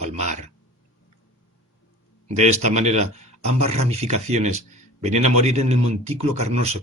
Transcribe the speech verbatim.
al mar. De esta manera, ambas ramificaciones venían a morir en el montículo carnoso